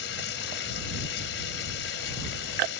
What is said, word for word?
(no speech)